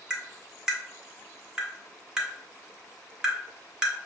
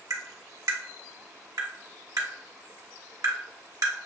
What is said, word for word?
(no speech)